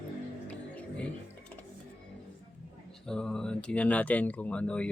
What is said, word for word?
Okay. So, tingnan natin kung ano yung